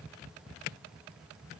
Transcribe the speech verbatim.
(no speech)